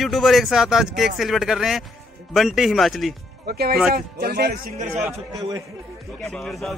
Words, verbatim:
YouTuber एक साथ आज केक सेलिब्रेट कर रहे हैं। बंटी हिमाचली। ओके भाई साहब, चलते हैं। सिंगर साहब छुपते हुए। सिंगर साहब